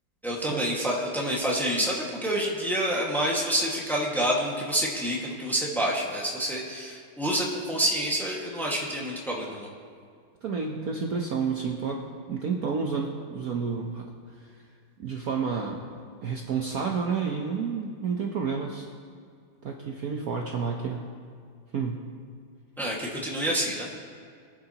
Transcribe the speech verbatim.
Eu também, fa- eu também fazia isso, até porque hoje em dia é mais você ficar ligado no que você clica, no que você baixa, né? Se você usa com consciência, eu não acho que tenha muito problema, não. Também tenho essa impressão, assim, tô há um tempão usando, usando de forma responsável, né? E não, não tem problemas. Tá aqui firme e forte a máquina. Hum. É, que continue assim, né?